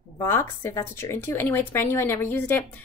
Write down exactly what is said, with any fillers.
rocks, if that's what you're into. Anyway, it's brand new. I never used it.